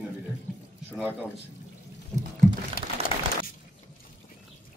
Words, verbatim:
Şunu arka alırsın.